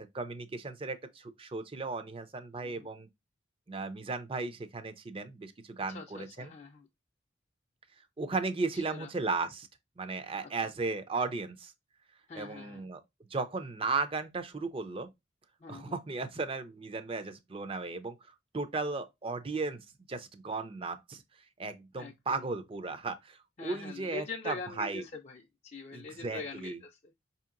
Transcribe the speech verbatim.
Communications এর একটা ছো show ছিল অনি হাসান ভাই হুম। এবং আ মিজান ভাই সেখানে ছিলেন। বেশ কিছু গান আচ্ছা, আচ্ছা, আচ্ছা। করেছেন। হ্যাঁ, হ্যাঁ। ওখানে গিয়েছিলাম সেরা। হচ্ছে লাস্ট মানে অ্যা আচ্ছা। অ্যাজ এ অডিয়েন্স হ্যাঁ, এবং হ্যাঁ, হ্যাঁ। যখন না গানটা শুরু করল, হ্যাঁ, হ্যাঁ। অনি হাসান আর মিজান ভাই আর জাস্ট ব্লোন অ্যাওয়ে এবং টোটাল অডিয়েন্স জাস্ট গন নাটস একদম একদম। পাগল পুরা। হ্যাঁ, ওই হ্যাঁ। যে একটা লেজেন্ডরা গান ভাইব গাইতেছে ভাই। জি ভাই, লেজেন্ডরা গান এক্সাক্টলি। গাইতেছে।